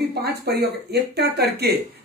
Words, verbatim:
पांच प्रयोग एकटा करके